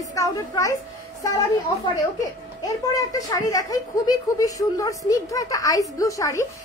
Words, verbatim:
Discounted price সালামি অফারে। ওকে, এরপরে একটা শাড়ি দেখাই, খুবই খুবই সুন্দর স্নিগ্ধ একটা আইস ব্লু শাড়ি।